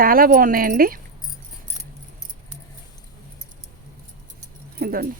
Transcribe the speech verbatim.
చాలా బాగున్నాయండి. ఇదండి